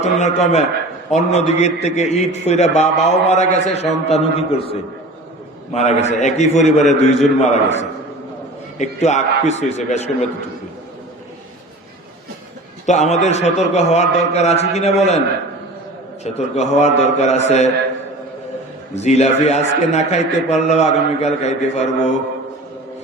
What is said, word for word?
কমে, অন্যদিকের থেকে ইট ফইরা বাবাও মারা গেছে, সন্তানও কি করছে, মারা গেছে। একই পরিবারে দুইজন মারা গেছে, একটু আকপিস হয়েছে, বেশ কম এতটুকু। তো আমাদের সতর্ক হওয়ার দরকার আছে কিনা বলেন? সতর্ক হওয়ার দরকার আছে। জিলাপি আজকে না খাইতে পারলেও আগামীকাল খাইতে পারবো।